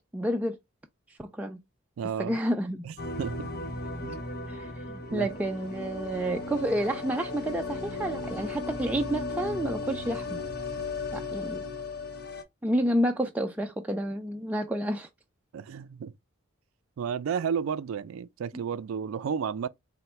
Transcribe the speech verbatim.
برجر، شكرًا، لسه آه. جاية لكن كف لحمة، لحمة كده صحيحة لأ، يعني حتى في العيد مثلًا ما باكلش لحمة، لأ يعني اعملي جنبها كفتة وفراخ وكده أنا هاكل عادي. ما ده حلو برضه، يعني بتاكلي برضه لحوم عامةً.